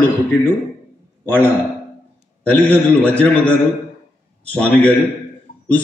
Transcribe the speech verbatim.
పుట్టిండు. వాళ్ళ తల్లిదండ్రులు వజ్రమ్మ గారు, స్వామి గారు.